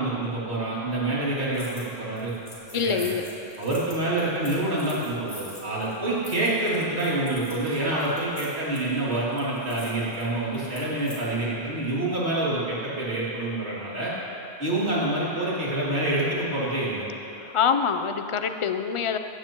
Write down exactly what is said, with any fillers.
கொடுக்க போறோம், இந்த மேலதிகாரிகள் கொடுக்க போறாரு இல்ல இல்ல. அவருக்கு மேல இருக்க நிறுவனம் தான் கொடுக்க போகுது. அதை போய் கேட்கறதுக்கு தான் இவங்களுக்கு வந்து, ஏன்னா அதை போய் கேட்டா நீங்க என்ன வருமானத்தை அதிகரிக்காம வந்து செலவினத்தை அதிகரிக்கணும், இவங்க மேல ஒரு கெட்ட பேர் ஏற்படும்ன்றனால இவங்க அந்த மாதிரி கோரிக்கைகளை மேல எடுத்துக்க போறதே இல்லை. ஆமா. அது கரெக்ட். உண்மையா